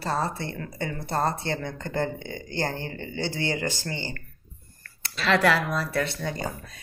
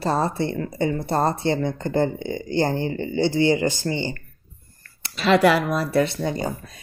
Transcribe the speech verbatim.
التعاطي المتعاطية من قبل يعني الأدوية الرسمية. هذا عنوان درسنا اليوم.